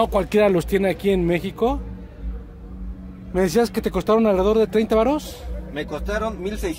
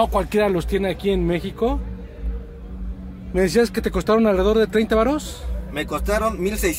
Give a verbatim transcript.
No cualquiera los tiene aquí en México. Me decías que te costaron alrededor de treinta varos. Me costaron mil seiscientos.